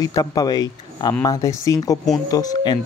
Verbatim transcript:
y Tampa Bay a más de cinco puntos en